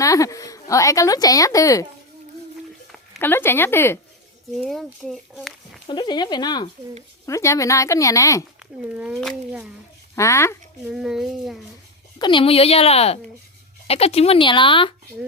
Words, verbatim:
ờ ai con lúc chạy nhá từ con lúc chạy nhá từ con lúc chạy nhá về nào con lúc chạy về nào con nhà này hả con nhà mua dừa giờ là ai có chín mươi nhà đó